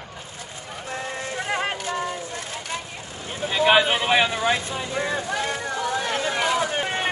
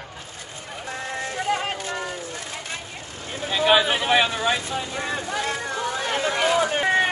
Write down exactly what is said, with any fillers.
And guys, all the way on the right side here.